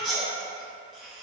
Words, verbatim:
(no speech)